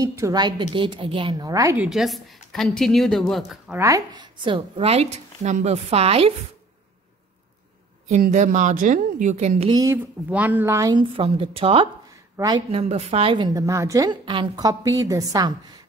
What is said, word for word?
need to write the date again, all right? You just continue the work, all right? So write number five in the margin. You can leave one line from the top, write number five in the margin and copy the sum.